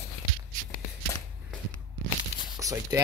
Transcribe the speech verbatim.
Looks like that.